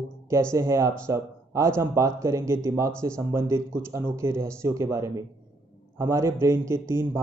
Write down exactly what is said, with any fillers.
कैसे हैं आप सब। आज हम बात करेंगे दिमाग से संबंधित कुछ अनोखे रहस्यों के बारे में। हमारे ब्रेन के तीन भाग